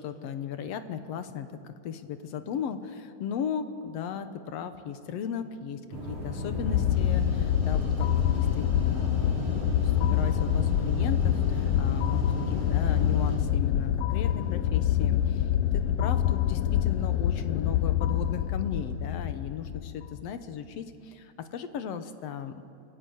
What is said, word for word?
что-то невероятное, классное, так как ты себе это задумал. Но, да, ты прав, есть рынок, есть какие-то особенности, да, вот как действительно сформировать свою базу клиентов, а, может, какие-то, да, нюансы именно конкретной профессии. Ты прав, тут действительно очень много подводных камней, да, и нужно все это знать, изучить. А скажи, пожалуйста,